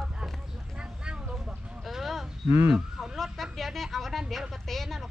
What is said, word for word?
นั่งลงบอกเออเขาลดแป๊บเดียวเนี่ยเอาอันนั้นเดี๋ยวเราก็เต้นนะ